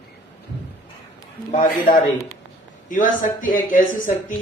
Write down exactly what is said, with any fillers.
भागीदारी। युवा शक्ति एक ऐसी शक्ति